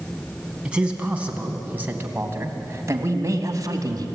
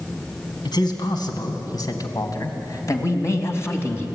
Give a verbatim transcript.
"It is possible," he said to Walter, "that we may have fighting here.